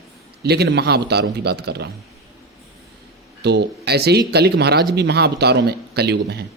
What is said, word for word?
लेकिन महाअवतारों की बात कर रहा हूँ। तो ऐसे ही कलिक महाराज भी महाअवतारों में कलयुग में हैं।